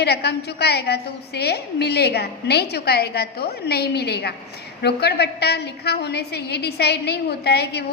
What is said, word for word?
रकम चुकाएगा तो उसे मिलेगा, नहीं चुकाएगा तो नहीं मिलेगा। रोकड़ बट्टा लिखा होने से ये डिसाइड नहीं होता है कि वो